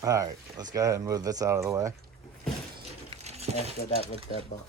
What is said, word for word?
All right, let's go ahead and move this out of the way. After that with that box.